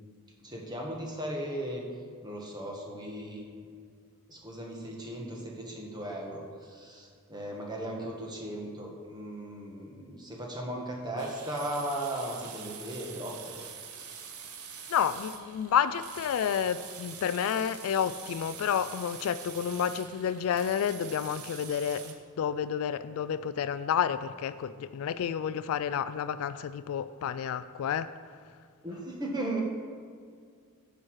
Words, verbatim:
cerchiamo di stare, non lo so, sui, scusami, seicento settecento euro, eh, magari anche ottocento. Mm, se facciamo anche a testa, secondo te è otto? No, il budget eh, per me è ottimo, però oh, certo con un budget del genere dobbiamo anche vedere dove, dover- dove poter andare, perché ecco, non è che io voglio fare la, la vacanza tipo pane e acqua, eh.